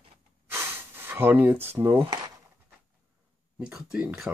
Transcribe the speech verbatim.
habe ich jetzt noch Nikotin gekauft.